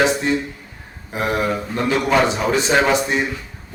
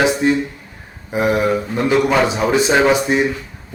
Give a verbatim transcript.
असतील, नंदकुमार झावरे साहेब असतील,